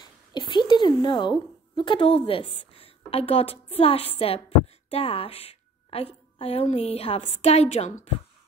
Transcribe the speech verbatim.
If you didn't know, look at all this. I got flash step, dash. I, I only have sky jump.